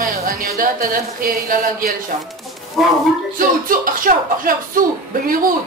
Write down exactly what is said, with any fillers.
אני יודעת את הדרך הכי יעילה להגיע לשם. צאו, צאו, עכשיו, עכשיו, סעו, במהירות.